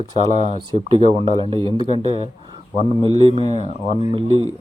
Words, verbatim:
చాలా సేఫ్టీగా ఉండాలండి. ఎందుకంటే వన్ మిల్లీ మే వన్ మిల్లీ